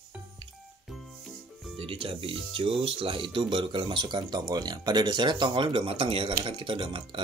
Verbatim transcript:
Jadi cabai hijau, setelah itu baru kalian masukkan tongkolnya. Pada dasarnya tongkolnya udah matang ya, karena kan kita udah mat,